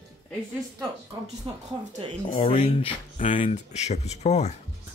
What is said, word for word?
It's just not, I'm just not confident in the Orange and shepherd's pie.